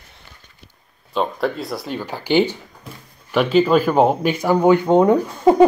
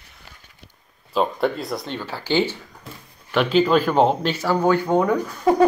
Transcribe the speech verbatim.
So, das ist das liebe Paket. Das geht euch überhaupt nichts an, wo ich wohne.